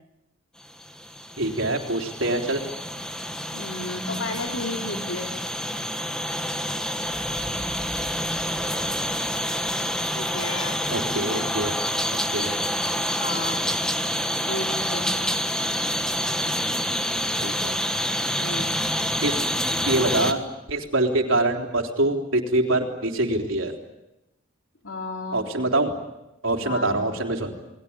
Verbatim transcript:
ठीक है, पूछते हैं। चल ये बता, किस बल के कारण वस्तु पृथ्वी पर नीचे गिरती है? ऑप्शन बताऊं? ऑप्शन बता रहा हूँ, ऑप्शन में सुन।